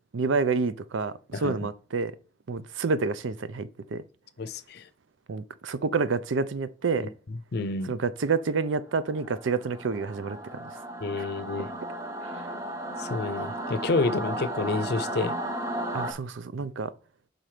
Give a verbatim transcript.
見栄えがいいとかそういうのもあって、もう全てが審査に入ってて、すごいっすね。もうそこからガチガチにやって、うん、そのガチガチにやった後にガチガチの競技が始まるって感じです。へえー、すごいな。競技とかも結構練習して。あ、そうそうそう。なんか